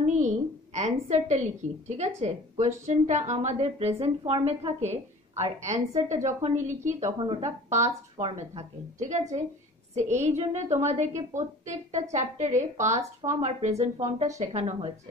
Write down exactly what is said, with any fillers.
আমি অ্যানসারটা লিখি, ঠিক আছে? কোয়েশ্চেনটা আমাদের প্রেজেন্ট ফর্মে থাকে আর অ্যানসারটা যখনই লিখি তখন ওটা পাস্ট ফর্মে থাকে, ঠিক আছে? সে এই জন্য তোমাদেরকে প্রত্যেকটা চ্যাপ্টারে পাস্ট ফর্ম আর প্রেজেন্ট ফর্মটা শেখানো হয়েছে।